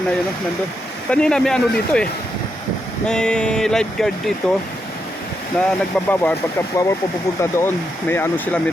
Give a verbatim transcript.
Na yun, nandun. Kanina may ano dito eh. May lifeguard dito na nagbabawal. Pagka bawal po pupunta doon, may ano sila, may